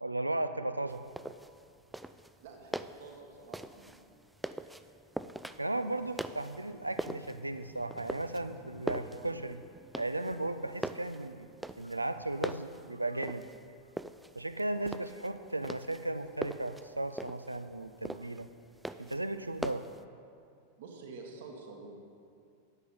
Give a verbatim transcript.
المنوعة هتبقى طالعة. لا كمان برضه الأكل في البيت الصراحة، يعني مثلا الكشري لازم هو يبقى كده بالعكس يبقى جاهز. عشان كده الناس بتحط المسائل مختلفة، الصلصة مثلا والتتبيل، أنت لازم تشوف. بص هي الصلصة